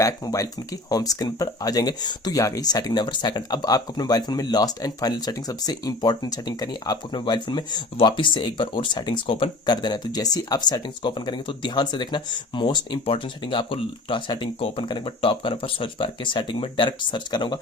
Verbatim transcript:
Back mobile phone की home screen पर आ जाएंगे। तो ये आ गई सेटिंग नंबर सेकंड। अब आपको अपने मोबाइल फोन में लास्ट एंड फाइनल सेटिंग, सबसे इंपॉर्टेंट सेटिंग करनी है, आपको अपने मोबाइल फोन में वापस से एक बार और सेटिंग्स को ओपन कर देना है। तो जैसे ही आप सेटिंग्स को ओपन करेंगे तो ध्यान से देखना, मोस्ट इंपॉर्टेंट सेटिंग आपको सेटिंग को ओपन करने के बाद टॉप करने पर सर्च बार के सेटिंग में डायरेक्ट सर्च करना होगा